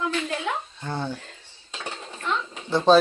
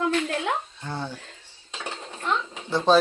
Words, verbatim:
हा